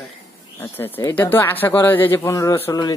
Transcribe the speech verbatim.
আচ্ছা আচ্ছা, এটা তো আশা করা যায় যে পনেরো ষোলো লিটার